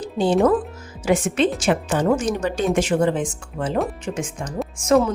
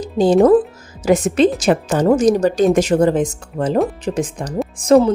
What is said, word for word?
నేను రెసిపీ చెప్తాను. దీన్ని బట్టి ఎంత షుగర్ వేసుకోవాలో చూపిస్తాను. సో